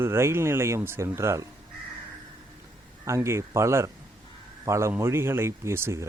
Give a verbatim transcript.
ரயில் நிலையம் சென்றால் அங்கே பலர் பல மொழிகளை பேசுகிறார்.